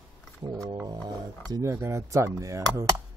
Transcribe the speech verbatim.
哇，真正敢若赞的啊！